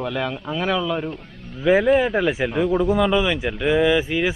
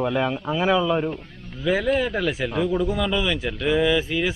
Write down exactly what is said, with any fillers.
അല്ലെ അങ്ങനെയുള്ള ഒരു വിലയായിട്ടല്ല ചിലർ കൊടുക്കുന്നുണ്ടോന്ന് ചിലർ സീരിയസ്